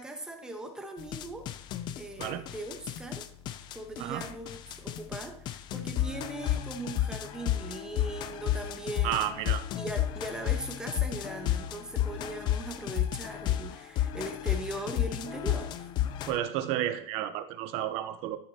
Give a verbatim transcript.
casa de otro amigo eh, ¿vale? de Oscar podríamos Ajá. ocupar, porque tiene como un jardín lindo también. Ah, mira. Y a, y a la vez su casa es grande, entonces podríamos aprovechar el, el exterior y el interior. Pues esto sería genial, aparte nos ahorramos todo lo